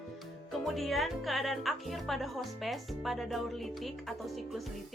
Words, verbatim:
Kemudian keadaan akhir pada hospes pada daur litik atau siklus litik